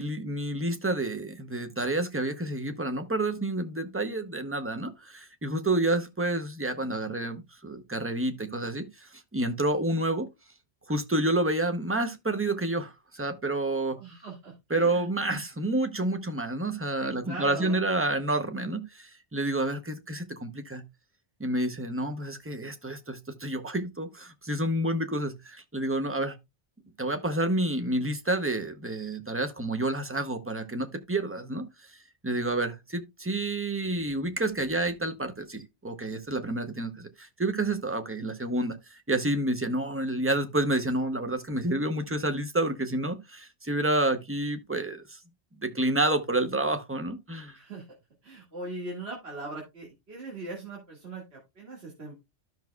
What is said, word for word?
li mi lista de de tareas que había que seguir para no perder ni un detalle de nada, ¿no? Y justo ya después, ya cuando agarré, pues, carrerita y cosas así, y entró un nuevo, justo yo lo veía más perdido que yo, o sea, pero pero más, mucho, mucho más, ¿no? O sea, Sí, la comparación claro. era enorme, ¿no? Le digo: "A ver, ¿qué qué se te complica?". Y me dice: "No, pues es que esto, esto, esto, esto". Y yo: "Ay, esto, sí son un buen de cosas". Le digo: "No, a ver, te voy a pasar mi mi lista de de tareas como yo las hago para que no te pierdas, ¿no?". Le digo: "A ver, ¿sí sí ubicas que allá hay tal parte?". "Sí". "Okey, esta es la primera que tienes que hacer". "¿Sí ubicas esto?". "Ah, okey, la segunda". Y así me decía: "No", y ya después me decía: "No, la verdad es que me sirvió mucho esa lista, porque si no, si hubiera aquí, pues, declinado por el trabajo", ¿no? Oye, y en una palabra, ¿qué qué le dirías a una persona que apenas está em